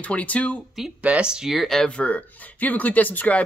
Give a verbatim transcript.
twenty-two, the best year ever. If you haven't clicked that subscribe